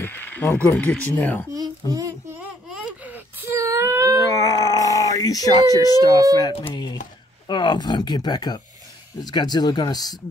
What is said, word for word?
I'm gonna get you now. Oh, you shot your stuff at me. Oh, get back up. Is Godzilla gonna